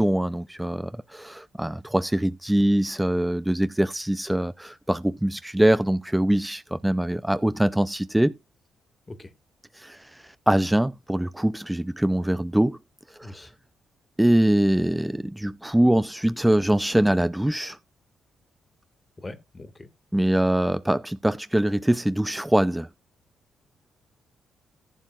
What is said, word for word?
Bon, hein, donc heu, à trois séries de dix, heu, deux exercices, heu, par groupe musculaire, donc heu, oui, quand même avec à haute intensité OK. à jeun, pour le coup, parce que j'ai bu que mon verre d'eau Oui. et du coup, ensuite, heu, j'enchaîne à la douche Ouais, bon OK. mais heu, pa petite particularité, c'est douche froide.